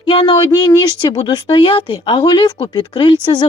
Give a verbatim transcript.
Я на одній ніжці буду стояти, а голівку під крильце